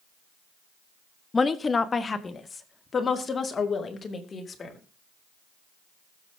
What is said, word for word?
Money cannot buy happiness, but most of us are willing to make the experiment.